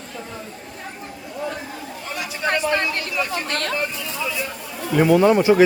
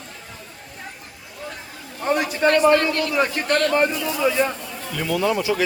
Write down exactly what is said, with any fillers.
Abi iki tane maydanoz olur, iki tane maydanoz olur ya. Limonlar mı çok